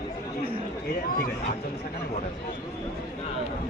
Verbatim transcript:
ঠিক আছে, আটচল্লিশ টাকা বড়।